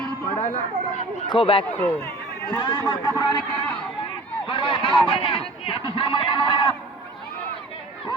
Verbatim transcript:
Go back, go.